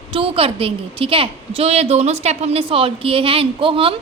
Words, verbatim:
To कर देंगे। ठीक है, जो ये दोनों स्टेप हमने सॉल्व किए हैं इनको हम